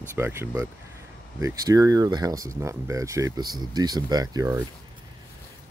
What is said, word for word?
inspection, but the exterior of the house is not in bad shape. This is a decent backyard.